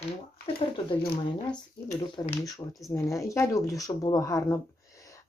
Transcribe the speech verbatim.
О, тепер додаю майонез і буду перемішувати з майонезом. Я люблю, щоб було гарно